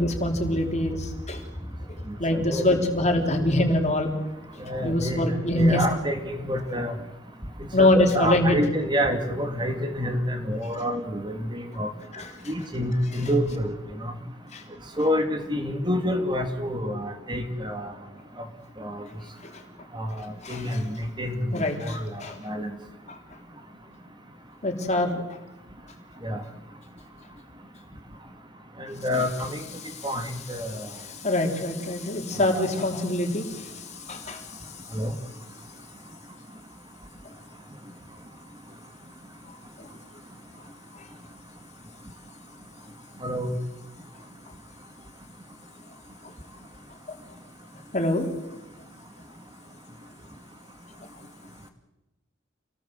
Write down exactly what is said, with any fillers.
responsibilities like the Swachh Bharat Abhiyan and all used for cleanliness. Yeah, taking good. Uh, it's No one is about uh, following it. hygiene. Yeah, it's about hygiene, health, and overall well-being of each in- individual. You know, so it is the individual who has to uh, take uh, up uh, this uh, thing and maintain the Right. whole uh, balance. It's our Yeah, and uh, coming to the point. Uh, right, right, right. It's our responsibility. hello. Hello. Hello.